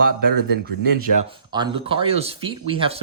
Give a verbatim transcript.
lot better than Greninja. On Lucario's feet, we have some